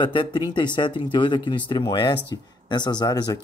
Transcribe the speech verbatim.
até trinta e sete, trinta e oito aqui no extremo oeste, nessas áreas aqui.